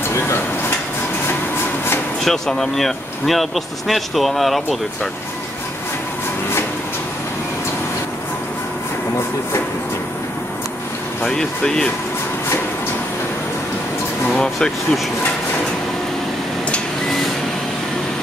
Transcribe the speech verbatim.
Сейчас она мне... Мне надо просто снять, что она работает как. У нас есть что-то с ним? Да есть-то есть. Ну, во всякий случай.